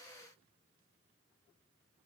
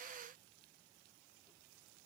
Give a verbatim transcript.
(no speech)